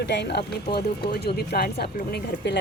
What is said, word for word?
time अपने पौधों को, जो भी प्लांट्स आप लोगों ने घर पे